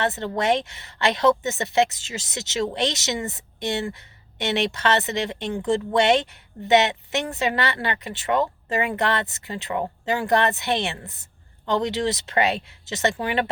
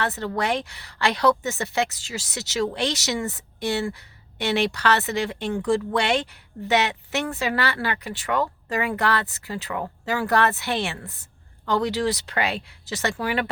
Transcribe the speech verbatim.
positive way. I hope this affects your situations in in a positive and good way, that things are not in our control. They're in God's control. They're in God's hands. All we do is pray. Just like we're in a